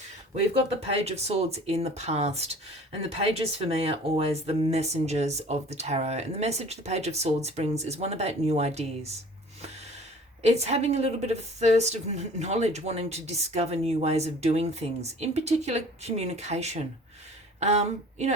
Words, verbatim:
We've got the Page of Swords in the past, and the pages for me are always the messengers of the tarot. And the message the Page of Swords brings is one about new ideas. It's having a little bit of a thirst of knowledge, wanting to discover new ways of doing things, in particular communication. Um, you know,